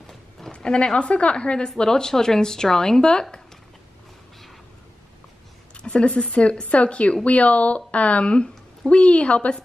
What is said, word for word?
And then I also got her this little children's drawing book. So this is so, so cute. We'll, um, we help us